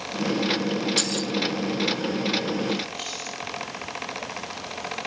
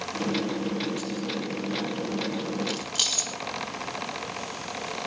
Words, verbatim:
(no speech)